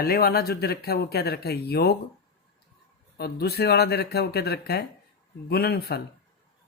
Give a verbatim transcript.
पहले वाला जो दे रखा है वो क्या दे रखा है, योग, और दूसरे वाला दे रखा है वो क्या दे रखा है, गुणनफल।